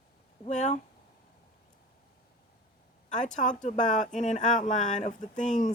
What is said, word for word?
Well, I talked about in an outline of the things